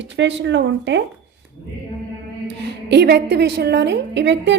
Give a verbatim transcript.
సిచ్యువేషన్లో ఉంటే ఈ వ్యక్తి విషయంలోని ఈ వ్యక్తి